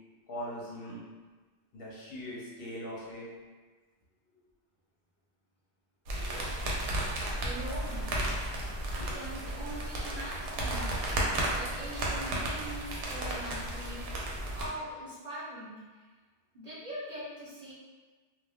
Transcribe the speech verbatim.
Colosseum, the sheer scale of it. You know, you can only imagine the Asian Games were actually awe-inspiring. Did you get to see